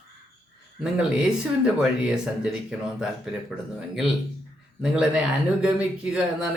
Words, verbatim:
നിങ്ങൾ യേശുവിൻ്റെ വഴിയെ സഞ്ചരിക്കണമെന്ന് താല്പര്യപ്പെടുന്നുവെങ്കിൽ നിങ്ങളെന്നെ അനുഗമിക്കുക എന്നാണ്